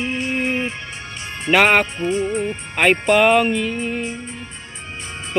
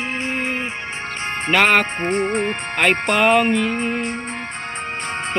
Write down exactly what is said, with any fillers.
na ako ay pangit.